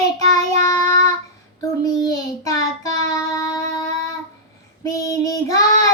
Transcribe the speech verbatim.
भेटाया तुम्ही येता का? मी निघा